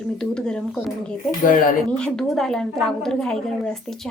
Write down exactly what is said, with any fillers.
मी दूध गरम करून घेते आणि दूध आल्यानंतर अगोदर घाई गडबड असते.